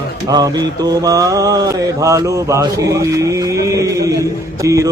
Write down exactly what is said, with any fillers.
আমি তোমায় ভালোবাসি চির